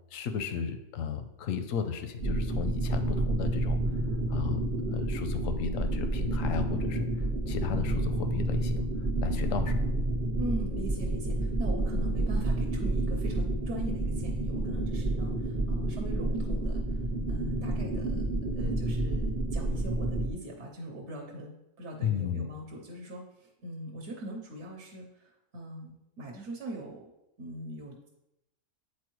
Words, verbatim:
是不是呃可以做的事情，就是从以前不同的这种啊呃数字货币的这个平台啊，或者是其他的数字货币类型来学到什么。嗯，理解理解。那我可能没办法给出你一个非常专业的一个建议，我可能只是呢呃稍微笼统的嗯、呃、大概的呃就是讲一些我的理解吧，就是我不知道可能不知道对你有没有帮助，就是说嗯我觉得可能主要是嗯、呃买的时候像有嗯有